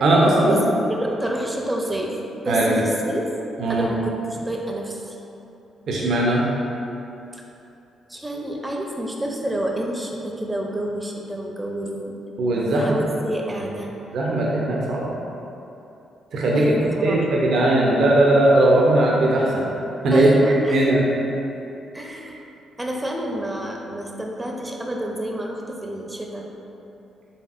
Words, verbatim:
انا اصلا بس جربت اروح شتاء وصيف، بس في ايوه. الصيف انا ما اه. كنتش طايقه نفسي. اشمعنى؟ يعني عارف مش نفس روقان الشتاء كده، وجو الشتاء وجو الهواء والزحمه. الساقع ده. الزحمه اللي هناك صعبه، تخليك ايوه تحس ايه طبعا. يا جدعان، لا لا لا لو رحنا على البيت احسن. انا ايه اللي جايبني هنا؟ انا فعلا ما ما استمتعتش ابدا زي ما رحت في الشتاء.